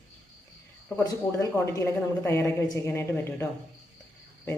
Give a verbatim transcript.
അപ്പോൾ കുറച്ച് കൂടുതൽ ക്വാണ്ടിറ്റിയിലൊക്കെ നമുക്ക് തയ്യാറാക്കി വെച്ചേക്കാനായിട്ട് പറ്റും കേട്ടോ.